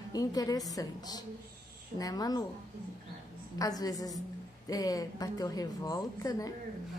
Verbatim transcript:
interessante, né, Manu? Às vezes é, bateu revolta, né?